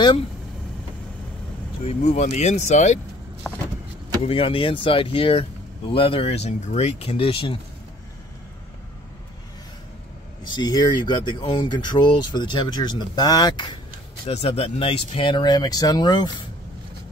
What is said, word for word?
So we move on the inside. Moving on the inside here, the leather is in great condition. You see here you've got the own controls for the temperatures in the back. It does have that nice panoramic sunroof.